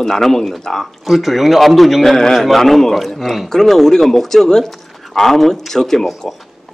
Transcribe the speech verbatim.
나눠 먹는다. 그렇죠. 영양, 암도 영양 네, 나눠 먹어야 된다. 음. 그러면 우리가 목적은 암은 적게 먹고